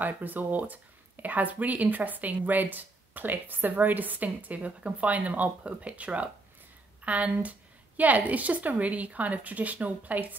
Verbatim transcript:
resort. It has really interesting red cliffs. They're very distinctive. If I can find them, I'll put a picture up. And yeah, it's just a really kind of traditional place